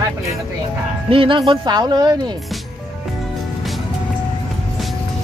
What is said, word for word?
ได้ไปเลยนะตัวเองค่ะนี่นั่งบนเสาเลยนี่